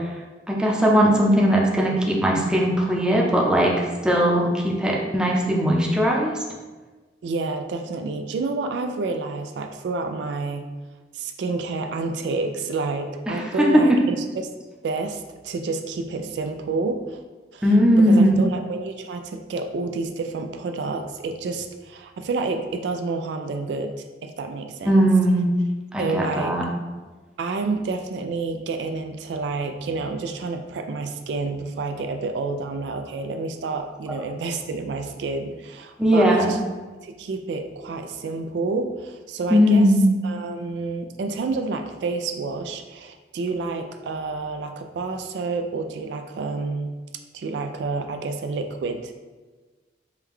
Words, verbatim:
I guess I want something that's gonna keep my skin clear, but like still keep it nicely moisturized. Yeah, definitely. Do you know what I've realized like throughout my skincare antics? Like, I feel like it's just best to just keep it simple because I feel like Mm. when you try to get all these different products, it just, I feel like it, it does more harm than good, if that makes sense. Mm. I So, get like, that. I'm definitely getting into like, you know, I'm just trying to prep my skin before I get a bit older. I'm like, okay, let me start, you know, investing in my skin. But I just Yeah. try to keep it quite simple. So I guess Mm. um in terms of like face wash, do you like uh like a bar soap or do you like um do you like a I guess a liquid?